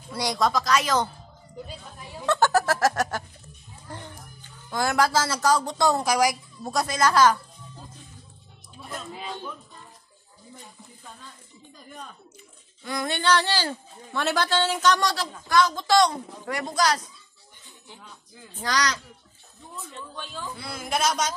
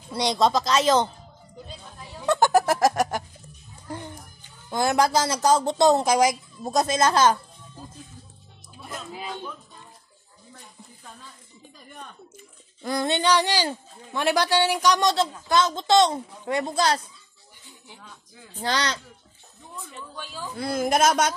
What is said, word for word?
Ni, guwapa kayo. Dili pa kayo. Mga bata, nagkaog butong. Kay way bukas ila ha. Hmm, hinanin. Mga bata na ning kamot. Kaog butong. Kay bukas. Na. Hmm, dara bata.